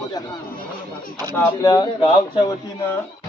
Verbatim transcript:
आता आपल्या गावच्या वतीनं